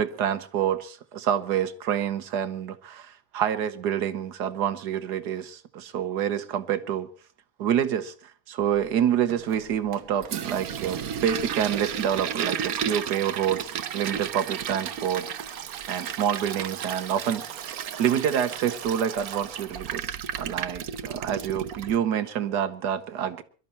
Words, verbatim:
public transports, subways, trains, and high-rise buildings, advanced utilities. So whereas compared to villages, so in villages we see most of like uh, basic and less developed, like a few paved roads, limited public transport, and small buildings, and often limited access to like advanced utilities. Uh, Like uh, as you you mentioned that that ag-